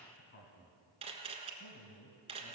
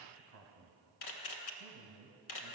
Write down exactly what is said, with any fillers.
Carpool. Suddenly,